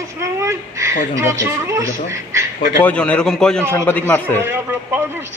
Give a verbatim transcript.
কয়জন কয়জন এরকম কয়জন সাংবাদিক মারছে?